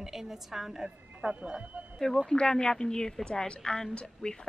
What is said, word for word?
in the town of Puebla. We're walking down the Avenue of the Dead and we